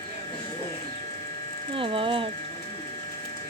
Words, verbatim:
হ্যাঁ বাবা